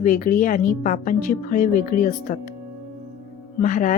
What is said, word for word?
वेगळी आणि पापांची फळे वेगळी असतात. महाराज